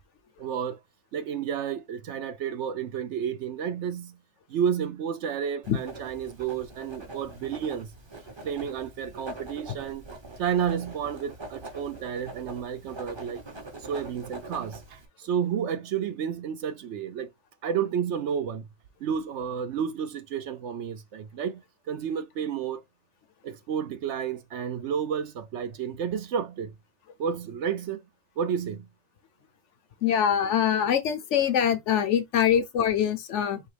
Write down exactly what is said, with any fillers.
war, like India China trade war in twenty eighteen, right? This U S imposed tariff and Chinese goods and worth billions, claiming unfair competition. China respond with its own tariff and American product like soybeans and cars. So who actually wins in such way? Like I don't think so. No one lose uh, lose lose situation for me is like right. Consumers pay more, export declines, and global supply chain get disrupted. What's right, sir? What do you say? Yeah, uh, I can say that uh, a tariff war is uh,